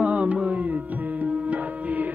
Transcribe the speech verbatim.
नाम